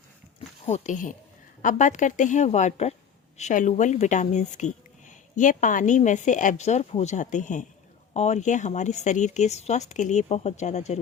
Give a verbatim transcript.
होते हैं। अब बात करते हैं वाटर सॉल्युबल विटामिन्स की। यह पानी में से एब्जॉर्ब हो जाते हैं और यह हमारे शरीर के स्वास्थ्य के लिए बहुत ज़्यादा जरूरी